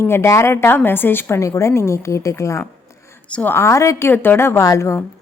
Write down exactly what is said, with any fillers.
நீங்கள் டைரெக்டாக மெசேஜ் பண்ணி கூட நீங்கள் கேட்டுக்கலாம். ஸோ ஆரோக்கியத்தோடு வாழ்வோம்.